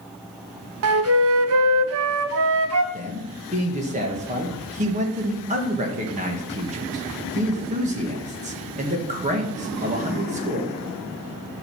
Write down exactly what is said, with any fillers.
Then, being dissatisfied, he went to the unrecognized teachers, the enthusiasts, and the cranks of a hundred school.